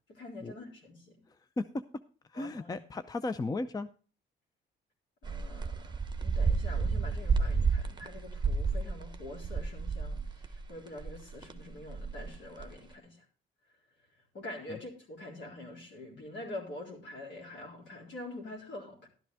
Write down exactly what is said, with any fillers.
就看起来真的很神奇。哎，它它在什么位置啊？呃，你等一下，我先把这个发给你看。它这个图非常的活色生香，我也不知道这个词是不是这么用的，但是我要给你看一下。我感觉这图看起来很有食欲，比那个博主拍的也还要好看。这张图拍特好看。